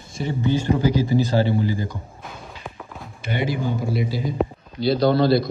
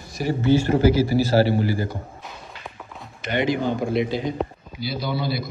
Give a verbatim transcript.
सिर्फ बीस रुपए की इतनी सारी मूली देखो। डैडी वहाँ पर लेटे हैं, ये दोनों देखो